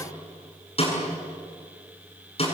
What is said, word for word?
(no speech)